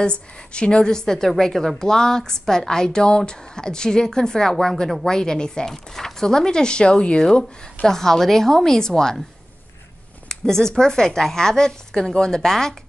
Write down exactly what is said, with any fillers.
She noticed that they're regular blocks, but I don't, she didn't, couldn't figure out where I'm going to write anything. So let me just show you the Holiday Homies one. This is perfect. I have it. It's going to go in the back.